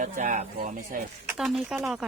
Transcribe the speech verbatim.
จ้าพอไม่ใช่ตอนนี้ก็รอก่อน